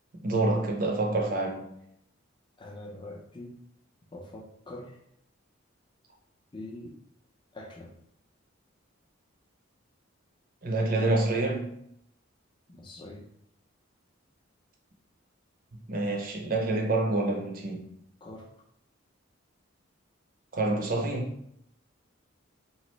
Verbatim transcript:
دورك، ابدأ أفكر في حاجة. انا دلوقتي بفكر في اكله. الأكلة دي مصرية؟ مصريه. ماشي، الأكلة دي كارب ولا بروتين؟ كارب. كارب صافي؟